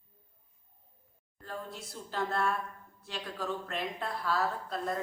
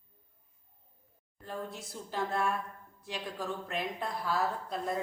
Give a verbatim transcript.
ਲਓ ਜੀ, ਸੂਟਾਂ ਦਾ ਚੈੱਕ ਕਰੋ ਪ੍ਰਿੰਟ, ਹਰ ਕਲਰ